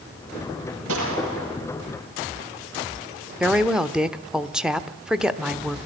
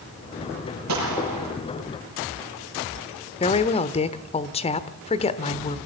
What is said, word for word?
Very well, Dick, old chap. Forget my work